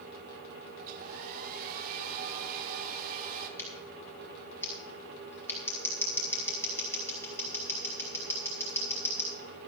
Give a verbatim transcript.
(no speech)